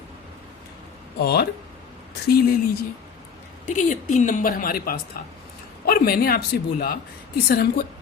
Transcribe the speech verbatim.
और थ्री ले लीजिए। ठीक है, ये तीन नंबर हमारे पास था और मैंने आपसे बोला कि सर हमको